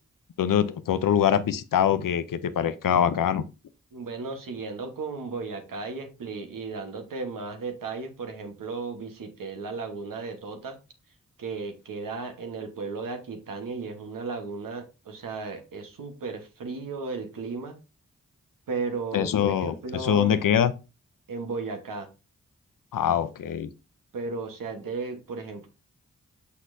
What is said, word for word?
¿Dónde, qué otro lugar has visitado que, que te parezca bacano? Bueno, siguiendo con Boyacá y, expli- y dándote más detalles, por ejemplo, visité la laguna de Tota, que queda en el pueblo de Aquitania y es una laguna, o sea, es súper frío el clima, pero por ¿Eso, eso ejemplo, dónde queda? en Boyacá, Ah, ok. pero o sea, de, por ejemplo,